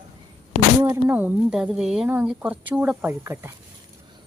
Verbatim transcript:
ഇനി ഒരെണ്ണം ഉണ്ട്, അത് വേണമെങ്കിൽ കുറച്ചുകൂടെ പഴുക്കട്ടെ.